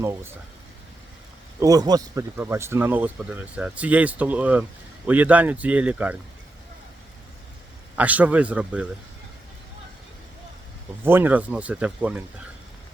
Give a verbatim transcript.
Новуса. Ой, господи, пробачте, на Новус подивився. Цієї стол... у їдальню цієї лікарні. А що ви зробили? Вонь розносите в коментах.